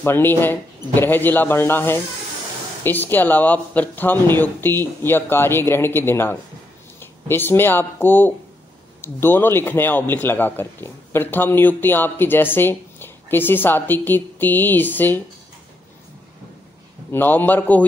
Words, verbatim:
भरनी है, गृह जिला भरना है। इसके अलावा प्रथम नियुक्ति या कार्य ग्रहण के दिनांक, इसमें आपको दोनों लिखने हैं ऑब्लिक लगा करके। प्रथम नियुक्ति आपकी जैसे किसी साथी की तीस नवंबर को हुई